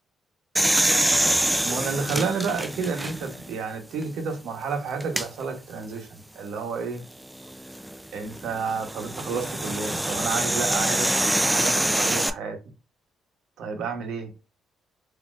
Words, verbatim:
ما انا اللي خلاني بقى كده ان انت يعني بتيجي كده في مرحله في حياتك بيحصل لك ترانزيشن اللي هو ايه انت طب انت خلصت كليه طب انا عايز لا عايز أعمل حاجة في حياتي طيب اعمل ايه